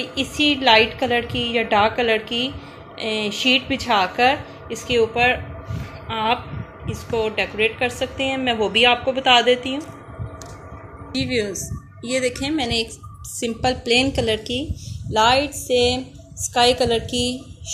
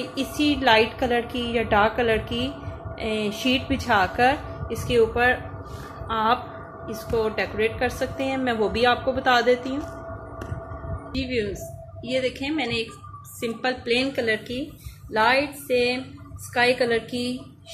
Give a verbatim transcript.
इसी light colour की या डार्क कलर की शीट बिछाकर इसके ऊपर आप इसको डेकोरेट कर सकते हैं। मैं वो भी आपको बता देती हूँ। जी व्यूअर्स, ये देखें, मैंने एक सिंपल प्लेन कलर की लाइट से स्काई कलर की